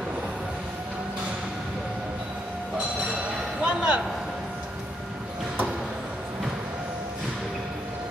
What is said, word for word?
One love.